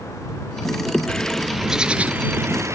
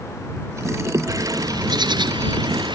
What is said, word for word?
(no speech)